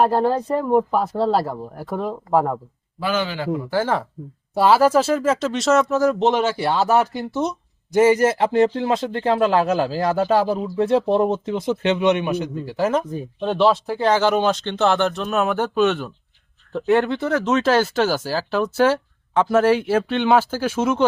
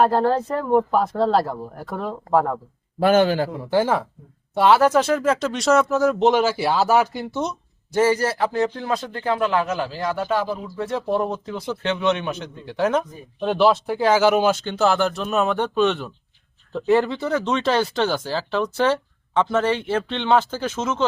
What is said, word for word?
লাগানো হয়েছে মোট পাঁচ হাজার লাগাবো, এখনো বানাবো। বানাবেন এখনো, তাই না? তো আদা চাষের একটা বিষয় আপনাদের বলে রাখি, আদার কিন্তু যে এই যে আপনি এপ্রিল মাসের দিকে আমরা লাগালাম, এই আদাটা আবার উঠবে যে পরবর্তী বছর ফেব্রুয়ারি মাসের দিকে, তাই না? তাহলে দশ থেকে এগারো মাস কিন্তু আদার জন্য আমাদের প্রয়োজন। তো এর ভিতরে দুইটা স্টেজ আছে, একটা হচ্ছে আপনার এই এপ্রিল মাস থেকে শুরু করে